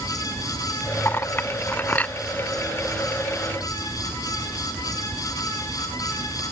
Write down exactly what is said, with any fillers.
(no speech)